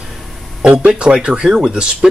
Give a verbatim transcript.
Old Bit Collector here with the Spin